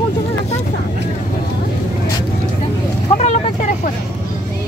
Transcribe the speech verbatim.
Cómpralo que quieres fuera.